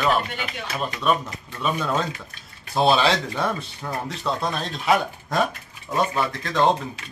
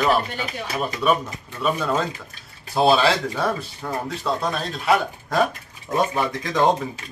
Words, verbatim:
اوعى حابه تضربنا هتضربنا انا وانت. صور عادل ها، مش ما عنديش طقطان عيد الحلقه ها. خلاص بعد كده اهو بنت